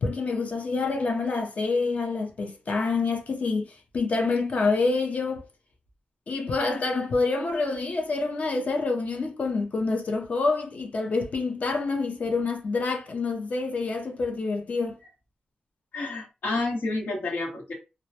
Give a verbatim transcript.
porque me gusta así arreglarme las cejas, las pestañas, que sí, pintarme el cabello. Y pues hasta nos podríamos reunir, hacer una de esas reuniones con, con nuestro hobbit y tal vez pintarnos y ser unas drag, no sé, sería súper divertido. Ay, sí, me encantaría porque